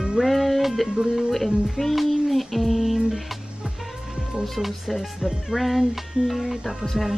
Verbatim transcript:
red, blue, and green, and also says the brand here. Tapos meron